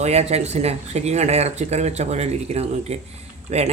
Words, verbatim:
soya ചങ്ക്സിൻ്റെ ശരിയും കണ്ട ഇറച്ചിക്കറി വെച്ച പോലെ ഇരിക്കണമെന്ന് നോക്കി വേണേ